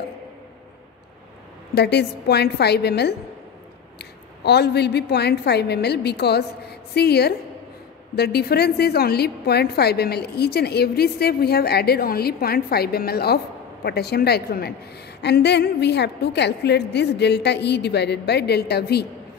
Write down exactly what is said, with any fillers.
that is zero point five milliliters. All will be zero point five milliliters because see here the difference is only zero point five milliliters. Each and every step we have added only zero point five milliliters of potassium dichromate, and then we have to calculate this delta E divided by delta V.